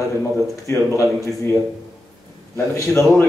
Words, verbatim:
هذه المادة كثير اللغة الإنجليزية لأنه شيء ضروري